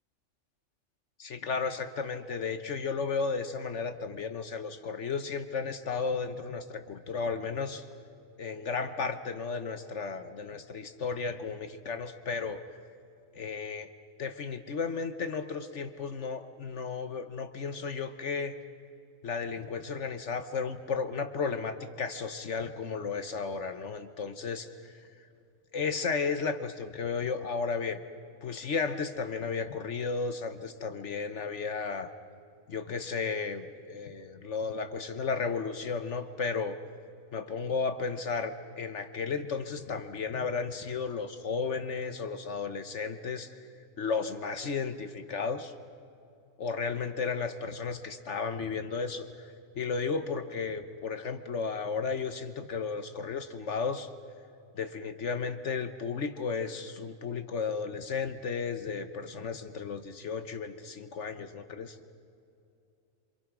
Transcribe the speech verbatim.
Sí, claro, exactamente. De hecho, yo lo veo de esa manera también. O sea, los corridos siempre han estado dentro de nuestra cultura, o al menos en gran parte, ¿no? De nuestra, de nuestra historia como mexicanos, pero eh, definitivamente en otros tiempos no, no, no pienso yo que la delincuencia organizada fuera un pro- una problemática social como lo es ahora, ¿no? Entonces, esa es la cuestión que veo yo. Ahora bien, pues sí, antes también había corridos, antes también había, yo qué sé, eh, lo- la cuestión de la revolución, ¿no? Pero me pongo a pensar, en aquel entonces también habrán sido los jóvenes o los adolescentes los más identificados, o realmente eran las personas que estaban viviendo eso. Y lo digo porque, por ejemplo, ahora yo siento que los corridos tumbados, definitivamente el público es un público de adolescentes, de personas entre los dieciocho y veinticinco años, ¿no crees?